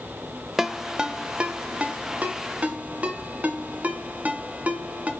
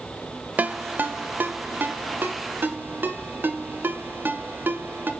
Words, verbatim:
(no speech)